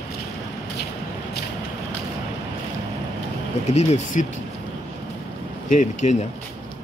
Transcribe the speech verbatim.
The cleanest city here in Kenya